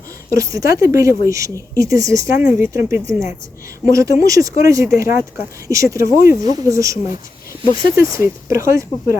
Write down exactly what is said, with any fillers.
розцвітати білі вишні, йти з весняним вітром під вінець. Може тому, що скоро зійде грядка, і ще травою в луках зашумить. Бо все цей світ приходить по порядку.